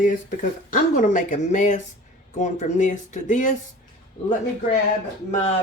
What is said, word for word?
this because I'm going to make a mess going from this to this. Let me grab my